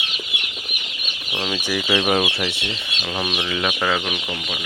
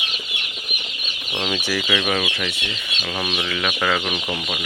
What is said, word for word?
তো আমি যেই কয়বার উঠাইছি আলহামদুলিল্লাহ প্যারাগন কোম্পানি